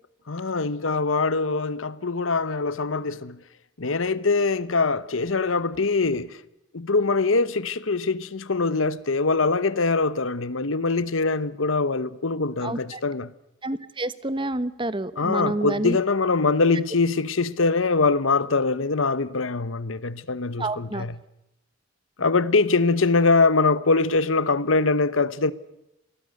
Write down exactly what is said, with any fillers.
ఆ! ఇంకా వాడు ఇంకప్పుడు గూడా ఆమె అలా సమర్థిస్తుంది. నేనైతే ఇంకా చేశాడు గాబట్టి, ఇప్పుడు మనం ఏ శిక్షకు శిక్షించకుండా వదిలేస్తే వాళ్ళు అలాగే తయారవుతారండి. మళ్ళీ మళ్ళీ చేయడానికి కూడా వాళ్ళు పూనుకుంటారు అవునండి. ఖచ్చితంగా. ఖచ్చితంగా చేస్తూనే ఉంటారు. ఆ! మనం గాని కొద్దిగన్నా మనం మందలిచ్చి, శిక్షిస్తేనే వాళ్ళు మారుతారనేది నా అభిప్రాయం అండి ఖచ్చితంగా చూసుకుంటే. అవునవును. కాబట్టి చిన్న చిన్నగా మనం పోలీస్ స్టేషన్‌లో కంప్లెయింట్ అనేది ఖచ్చితంగా